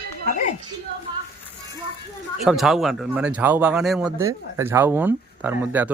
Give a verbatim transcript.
সব ঝাউ মানে ঝাউ বাগানের মধ্যে ঝাউ বন, তার মধ্যে এত